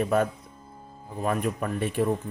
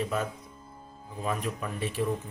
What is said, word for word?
के बाद भगवान जो पंडे के रूप में